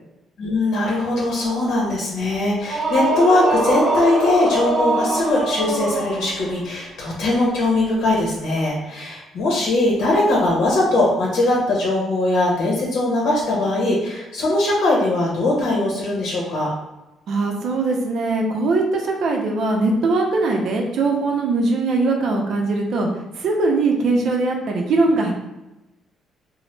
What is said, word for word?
うん、なるほど、そうなんですね。ネットワーク全体で情報がすぐ修正される仕組み、とても興味深いですね。もし誰かがわざと間違った情報や伝説を流した場合、その社会ではどう対応するんでしょうか？ああ、そうですね。こういった社会ではネットワーク内で情報の矛盾や違和感を感じると、すぐに検証であったり議論が